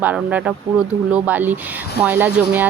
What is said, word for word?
বারান্দাটা পুরো ধুলো বালি ময়লা জমে